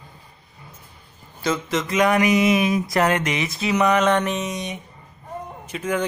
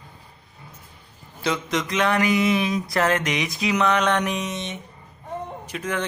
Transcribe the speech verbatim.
तुक तुकलानी चाले देज की मालानी छोटू दादा